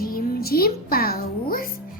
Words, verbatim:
झिमझिम पाऊस